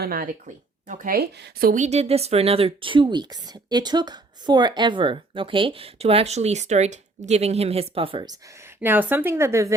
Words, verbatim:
automatically. Okay, so we did this for another two weeks. It took forever, okay, to actually start giving him his puffers. Now, something that the